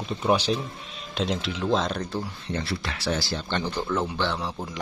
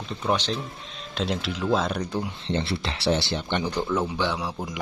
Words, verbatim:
untuk crossing, dan yang di luar itu yang sudah saya siapkan untuk lomba maupun